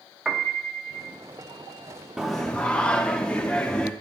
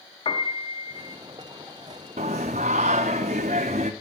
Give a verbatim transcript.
(no speech)